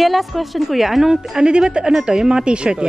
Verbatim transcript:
Yeah, last question, kuya. Anong, ano, di ba, ano to, yung mga t-shirt yan?